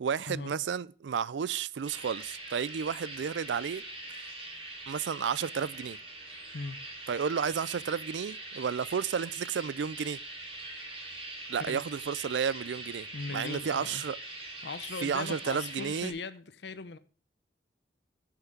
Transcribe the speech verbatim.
واحد مهم. مثلا معهوش فلوس خالص، فيجي واحد يعرض عليه مثلا عشرة آلاف جنيه، مم. فيقول له عايز عشرة آلاف جنيه ولا فرصة اللي انت تكسب مليون جنيه؟ لا، مم. ياخد الفرصة اللي هي مليون جنيه، مع ان مليون في جنيه عشرة عشرة في قدامك عشرة آلاف عصفور في جنيه اليد خير من